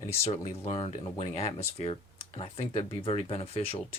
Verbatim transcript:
and he certainly learned in a winning atmosphere. And I think that'd be very beneficial